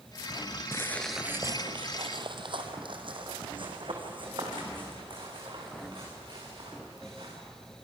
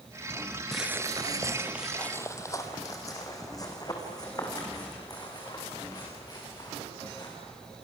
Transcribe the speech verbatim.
(no speech)